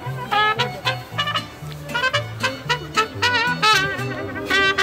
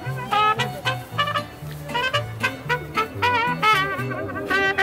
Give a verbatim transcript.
(no speech)